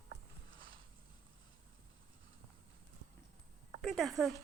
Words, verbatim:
Bir dəfə